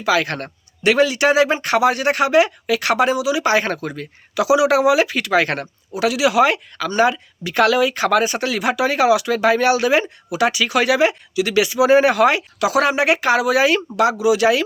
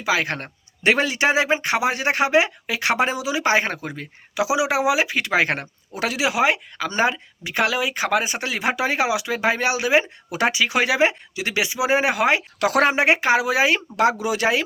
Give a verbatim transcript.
পায়খানা। দেখবেন লিটারে দেখবেন খাবার যেটা খাবে ওই খাবারের মতনই পায়খানা করবে, তখন ওটাকে বলে ফিট পায়খানা। ওটা যদি হয় আপনার বিকালে ওই খাবারের সাথে লিভার টনিক আর অস্ট্রেট ভাই মিনারেল দেবেন, ওটা ঠিক হয়ে যাবে। যদি বেশি পরিমাণে হয় তখন আপনাকে কার্বোজাইম বা গ্রোজাইম